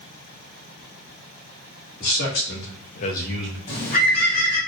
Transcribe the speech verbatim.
The sextant, as used